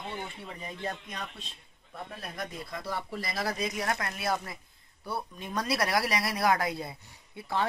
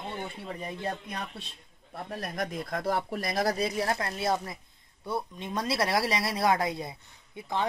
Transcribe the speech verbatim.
रोशनी बढ़ जाएगी आपकी। यहाँ कुछ तो आपने लहंगा देखा तो आपको लहंगा का देख लिया ना, पहन लिया आपने, तो मन नहीं करेगा कि लहंगा निगाह हटाई जाए। ये काम